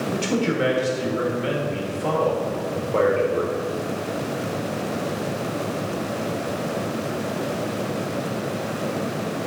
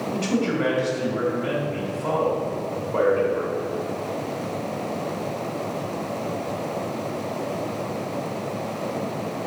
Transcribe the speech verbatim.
Which would your Majesty recommend me to follow? Inquired Edward.